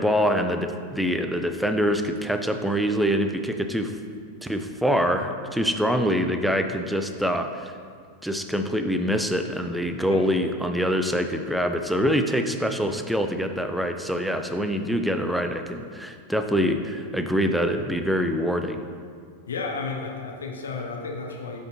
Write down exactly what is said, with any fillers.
ball and the the the defenders could catch up more easily. And if you kick it too too far, too strongly, the guy could just uh, just completely miss it, and the goalie on the other side could grab it. So it really takes special skill to get that right. So yeah, so when you do get it right, I can definitely agree that it'd be very rewarding. Yeah, I mean, I think so. I think that's why